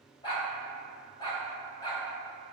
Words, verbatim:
(no speech)